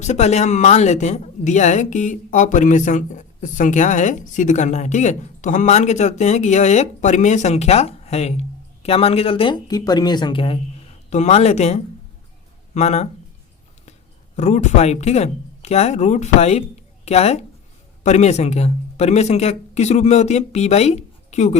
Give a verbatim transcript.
सबसे पहले हम मान लेते हैं, दिया है कि अपरिमेय संख्या है, सिद्ध करना है, ठीक है। तो हम मान के चलते हैं कि यह एक परिमेय संख्या है। क्या मान के चलते हैं कि परिमेय संख्या है। तो मान लेते हैं, माना रूट फाइव, ठीक है। क्या है, रूट फाइव क्या है, परिमेय संख्या। परिमेय संख्या किस रूप में होती है, पी बाई क्यू के